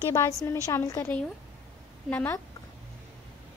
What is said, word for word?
उसके बाद इसमें मैं शामिल कर रही हूँ नमक,